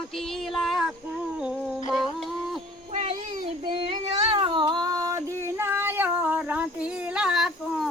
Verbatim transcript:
提拉古蒙为别要的那要让提拉古。